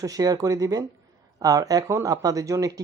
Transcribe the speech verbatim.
Share করে দিবেন। আর এখন আপনাদের জন্য একটি